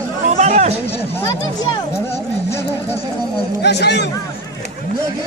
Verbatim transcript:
Mubarak. Satu jauh.